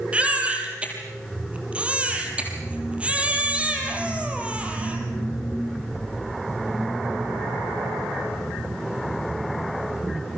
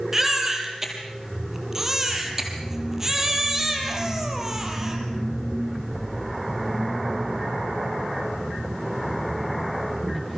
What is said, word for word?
(no speech)